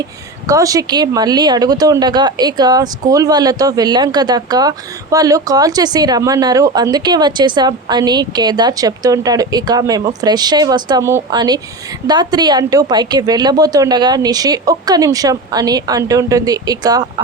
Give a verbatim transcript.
కౌశిక్కి మళ్ళీ అడుగుతూ ఉండగా ఇక స్కూల్ వాళ్ళతో వెళ్ళాం కదా అక్క, వాళ్ళు కాల్ చేసి రమ్మన్నారు అందుకే వచ్చేసాం అని కేదార్ చెప్తూ ఉంటాడు. ఇక మేము ఫ్రెష్ అయి వస్తాము అని దాత్రి అంటూ పైకి వెళ్ళబోతుండగా నిషి ఒక్క నిమిషం అని అంటూ ఉంటుంది. ఇక